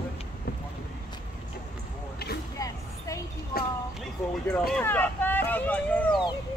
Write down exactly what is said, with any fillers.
Yes, thank you all. Before we get off. Bye, buddy.